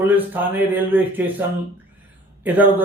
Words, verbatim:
police थाने, railway station, इधर उधर